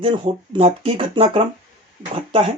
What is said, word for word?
दिन हो नाटकीय घटनाक्रम घटता है